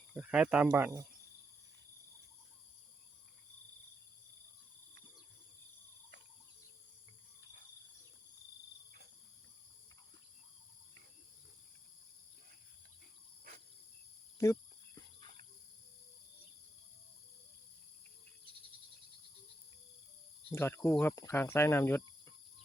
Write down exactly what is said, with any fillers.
ขายตามบ้านนึบยอดคู่ครับข้างซ้ายน้ำยศ